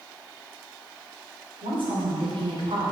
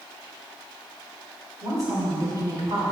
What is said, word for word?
Once someone living in a car